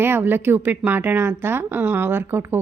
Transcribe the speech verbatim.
ಅವಲಕ್ಕಿ ಉಪ್ಪಿಟ್ಟು ಮಾಡೋಣ ಅಂತ ವರ್ಕೌಟ್ಗೆ